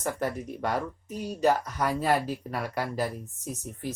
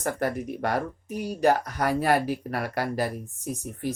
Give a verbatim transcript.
peserta didik baru tidak hanya dikenalkan dari sisi fisik.